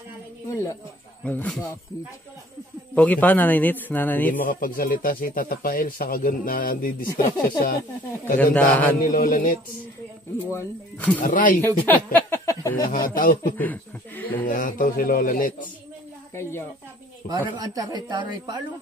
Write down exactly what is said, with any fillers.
Wala. Pogi pa, Nanay Nits? Nanay Nits? Hindi makapagsalita si Tata Pael sa kaganda, na-describe siya sa kagandahan ni Lola Nits. Aray! Nangahataw. Nangahataw si Lola Nits. Parang antaray-taray pa, ano?